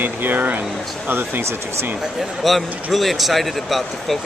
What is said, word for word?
here and other things that you've seen? Well, I'm really excited about the focus